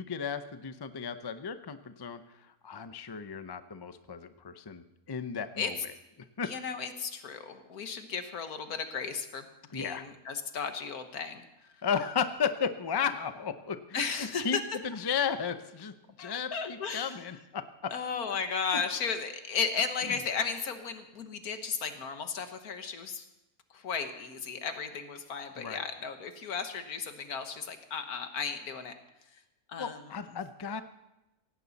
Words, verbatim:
you get asked to do something outside of your comfort zone, I'm sure you're not the most pleasant person in that It's moment. you know, it's true. We should give her a little bit of grace for Yeah. being a stodgy old thing. Wow. Just keep with the jabs. Just jabs keep coming. Oh my gosh, she was it and like I said, I mean, so when when we did just, like, normal stuff with her, she was quite easy, everything was fine, but Right. yeah, no, if you asked her to do something else, she's like, "Uh-uh, I ain't doing it." Well, Um I've I've got